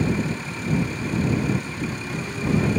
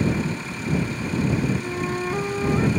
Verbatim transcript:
(no speech)